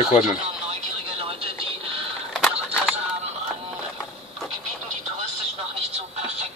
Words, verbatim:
Sekunden. Neugierige Leute, die noch Interesse haben an Gebieten, die touristisch noch nicht so perfekt